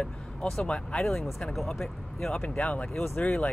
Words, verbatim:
Also, my idling was kind of go up, it, you know, up and down. Like it was literally like